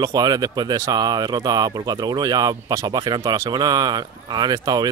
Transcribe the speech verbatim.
Los jugadores, después de esa derrota por cuatro uno, ya han pasado página en toda la semana, han estado viendo